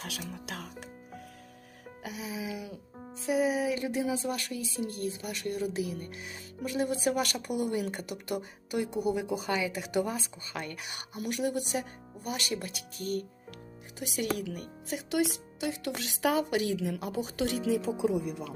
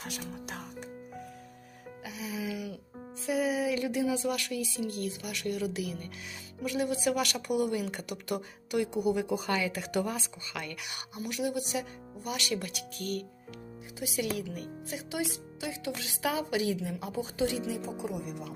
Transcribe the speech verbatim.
скажімо так. Це людина з вашої сім'ї, з вашої родини. Можливо, це ваша половинка, тобто той, кого ви кохаєте, хто вас кохає. А можливо, це ваші батьки, хтось рідний. Це хтось, той, хто вже став рідним, або хто рідний по крові вам.